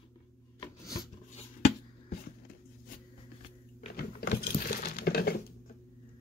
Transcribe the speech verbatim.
(no speech)